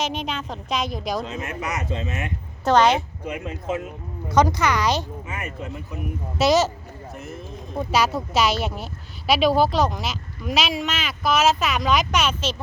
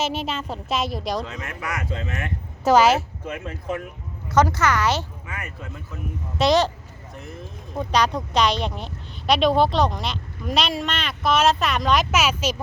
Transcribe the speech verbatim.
นี่น่าสนใจอยู่เดี๋ยวสวยไหมป้าสวยไหมสวยสวยเหมือนคนคนขายไม่สวยเหมือนคนซื้อซื้อพูดจาถูกใจอย่างนี้แล้วดูฮกหลงเนี่ยแน่นมากกอละสามร้อยแปดสิบ